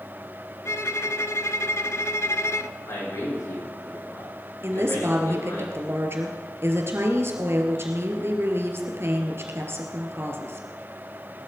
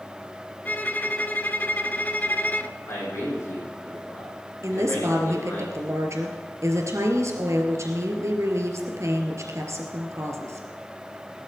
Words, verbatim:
I agree with you. In this bottle we picked up the larger is a Chinese oil which immediately relieves the pain which capsicum causes.